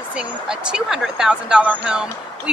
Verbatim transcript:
purchasing a two hundred thousand dollar home, we